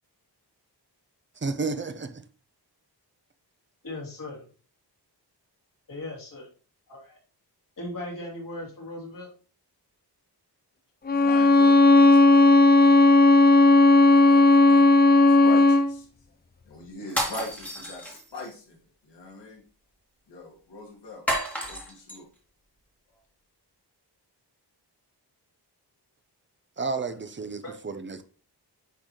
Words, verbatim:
Yes, sir. Yes, sir. All right. Anybody got any words for Roosevelt? Righteous. And when you hear it's righteous, it got spice in it. You know what I mean? Yo, Roosevelt, hope you salute. I would like to say this before the next